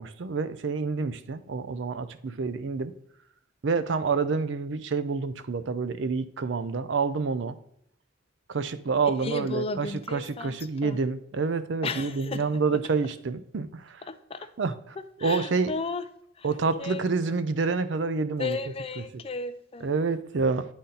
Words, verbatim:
Ve şeye indim işte. O, o zaman açık büfeye de indim. Ve tam aradığım gibi bir şey buldum, çikolata böyle eriyik kıvamda. Aldım onu. Kaşıkla İ aldım iyi öyle. Kaşık kaşık bulabildiysen kaşık süper. yedim. Evet evet yedim. Yanında da çay içtim. O şey, Ah, o tatlı keyif krizimi giderene kadar yedim onu kaşık değmeyin kaşık. keyfe. Evet ya.